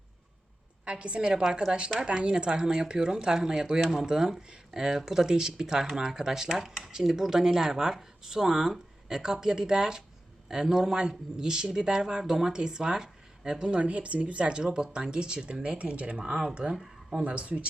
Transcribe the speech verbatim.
Herkese merhaba arkadaşlar. Ben yine tarhana yapıyorum. Tarhanaya doyamadım. Ee, bu da değişik bir tarhana arkadaşlar. Şimdi burada neler var? Soğan, e, kapya biber, e, normal yeşil biber var, domates var. E, bunların hepsini güzelce robottan geçirdim ve tencereme aldım. Onları suyu